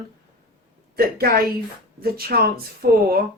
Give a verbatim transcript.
that gave the chance for